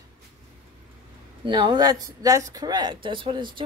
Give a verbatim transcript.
No, that's that's correct. That's what it's doing.